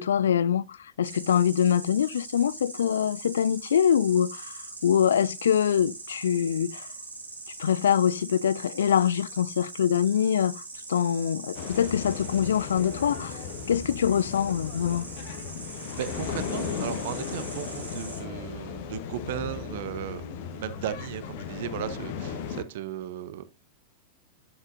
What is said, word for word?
toi réellement? Est-ce que tu as envie de maintenir justement cette, euh, cette amitié ou, ou est-ce que tu, tu préfères aussi peut-être élargir ton cercle d'amis euh, tout en... Peut-être que ça te convient au fond de toi. Qu'est-ce que tu ressens euh, vraiment? Mais concrètement, alors en effet, un bon groupe de, de, de copains, euh, même d'amis, hein, comme je disais, voilà, ce- cette, euh,